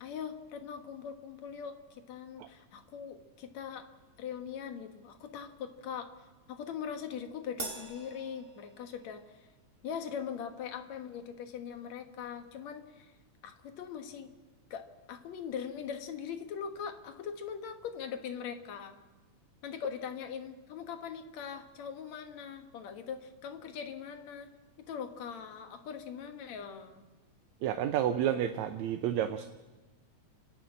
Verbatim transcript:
ayo Retno kumpul-kumpul yuk, kita aku kita reunian gitu. Aku takut kak, aku tuh merasa diriku beda sendiri. Mereka sudah ya sudah menggapai apa yang menjadi passionnya mereka, cuman aku itu masih gak, aku minder minder sendiri gitu loh kak. Aku tuh cuma takut ngadepin mereka. Nanti kok ditanyain kamu kapan nikah, cowokmu mana, kok nggak gitu, kamu kerja di mana, itu loh kak, aku harus gimana ya? Ya kan aku bilang dari tadi itu jangan